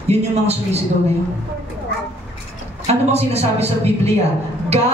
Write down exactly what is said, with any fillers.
Yun yung mga sumisigaw na yun. Ano bang sinasabi sa Biblia? God